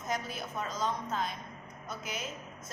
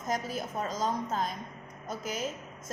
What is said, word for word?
happily for a long time. Okay,